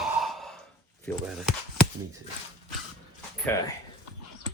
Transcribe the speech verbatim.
Feel better. Me too. Okay.